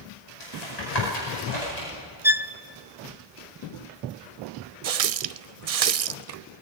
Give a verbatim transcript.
(no speech)